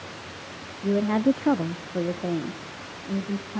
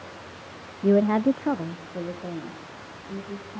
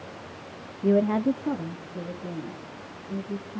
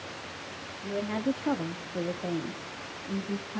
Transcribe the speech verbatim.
You would have the trouble for your pains. Easy